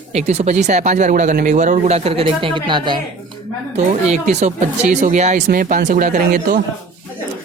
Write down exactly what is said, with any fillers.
इकतीस सौ पच्चीस आया, पाँच बार गुणा करने में, एक बार और गुणा करके देखते हैं कितना आता है। तो इकतीस सौ पच्चीस हो गया, इसमें पाँच से गुणा करेंगे तो